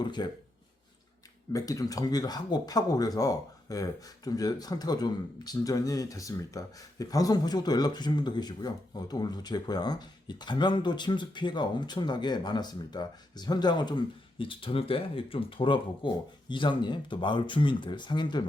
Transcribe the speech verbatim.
이렇게 몇 개 좀 정비도 하고 파고 그래서 예, 좀 이제 상태가 좀 진전이 됐습니다. 예, 방송 보시고 또 연락 주신 분도 계시고요. 어, 또 오늘도 제 고향 이 담양도 침수 피해가 엄청나게 많았습니다. 그래서 현장을 좀 이 저녁 때 좀 돌아보고 이장님 또 마을 주민들 상인들